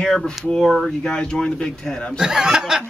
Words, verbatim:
here before you guys join the Big Ten. I'm sorry.